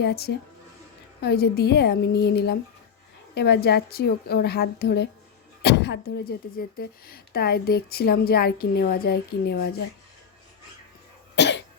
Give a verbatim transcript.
আছে, ওই যে দিয়ে আমি নিয়ে নিলাম। এবার যাচ্ছি ওর হাত ধরে হাত ধরে যেতে যেতে তাই দেখছিলাম যে আর কি নেওয়া যায় কি নেওয়া যায়